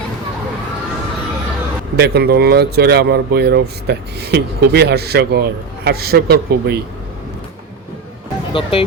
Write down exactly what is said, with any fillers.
দেখুন দোলনা চড়ে আমার বইয়ের অবস্থা খুবই হাস্যকর হাস্যকর খুবই।